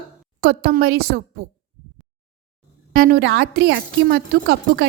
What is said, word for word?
ಕೊತ್ತಂಬರಿ ಸೊಪ್ಪು. ನಾನು ರಾತ್ರಿ ಅಕ್ಕಿ ಮತ್ತು ಕಪ್ಪು